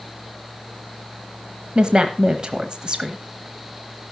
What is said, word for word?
Miss Mapp moved towards the screen.